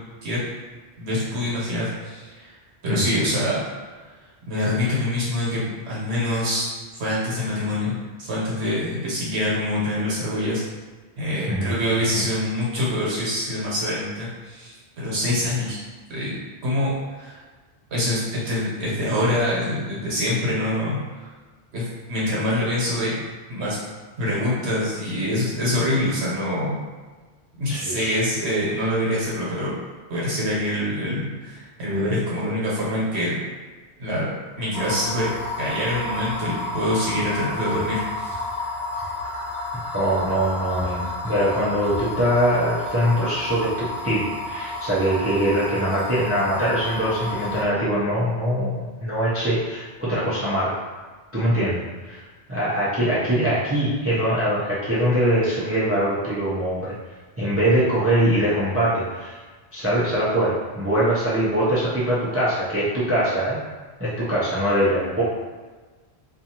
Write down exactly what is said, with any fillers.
cualquier vez pude imaginar. Pero sí, o sea, me repito a mí mismo de que al menos fue antes del matrimonio, fue antes de, de siquiera como tener las cebollas. Eh, creo que hubiese sido mucho peor si hubiese sido más adelante. Pero seis años, eh, ¿cómo? Eso es, este, es de ahora, desde de siempre, ¿no? Es, mientras más lo pienso, hay más preguntas y es, es horrible, o sea, no sé, es, eh, no debería hacerlo, pero pareciera que el, el, el beber es como la única forma en que la, mi cabeza puede callar en un momento y puedo seguir tratando de dormir. Oh, no, no, guarda, quando tu estás estás in un processo detective, sai che, che, che la, materia, la materia sempre lo sentimento negativo no, no, no es otra cosa mala, ¿tú me entiendes? Aquí, aquí, aquí, es donde, aquí es donde se pierde la útil como hombre, en vez de coger y de combate, sale, sale afuera, vuelve a salir, bota esa tipa a tu casa, que es tu casa, ¿eh? Es tu casa, no es de ella.